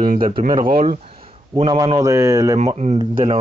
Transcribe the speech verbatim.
del primer gol, una mano de, de